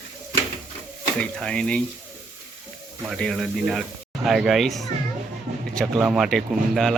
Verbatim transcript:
કંઈ થાય નહીં, માટે હળદની નાળ. હાય ગાઈસ, ચકલા માટે કુંડા